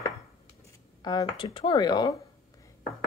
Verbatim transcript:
uh, tutorial